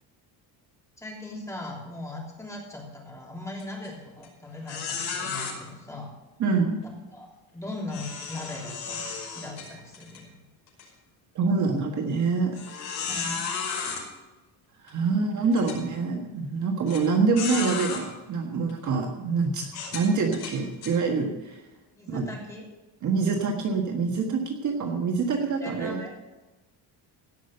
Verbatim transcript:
最近さ、もう暑くなっちゃったから、あんまり鍋とか食べないかもしれないけどさ、うん。なんか、どんな鍋がさ、好きだったりする？どんな鍋ね。うん。あーなんだろうね。なんかもう何でもない鍋が、なんもうなんか、なんつ、なんていうんだっけ。いわゆる、まあ、水炊き？水炊きみたいな。水炊きっていうか、もう水炊きだとあれ、焼き鍋？